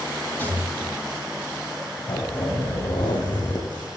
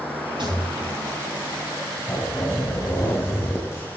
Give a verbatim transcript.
(no speech)